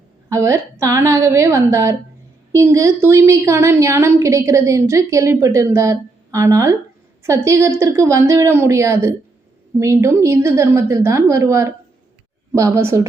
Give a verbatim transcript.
அவர் தானாகவே வந்தார். இங்கு தூய்மைக்கான ஞானம் கிடைக்கிறது என்று கேள்விப்பட்டிருந்தார். ஆனால் சத்தியகத்திற்கு வந்துவிட முடியாது. மீண்டும் இந்து தர்மத்தில் தான் வருவார். பாபா சொல்றார்,